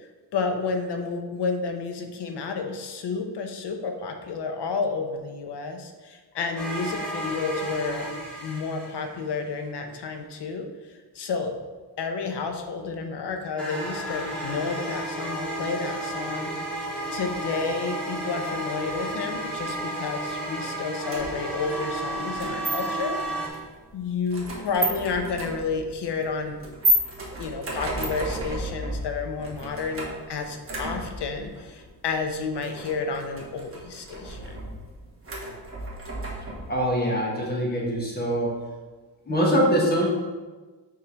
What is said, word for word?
But when the mo- when the music came out, it was super super popular all over the U S. And the music videos were more popular during that time too. So every household in America, they used to know that song or play that song. Today, people are familiar with him just because we still celebrate older songs in our culture. You probably aren't going to really hear it on, you know, popular stations that are more modern as often as you might hear it on an oldie station. Oh yeah, I totally get you. So most of the songs